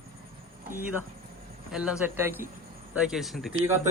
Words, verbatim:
ഇതാ എല്ലാം സെറ്റാക്കി ഇതാക്കി വെച്ചിട്ടുണ്ട്.